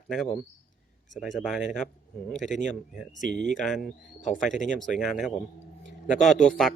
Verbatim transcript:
นะครับผมสบายๆเลยนะครับไทเทเนียมสีการเผาไฟไทเทเนียมสวยงามนะครับผมแล้วก็ตัวฝัก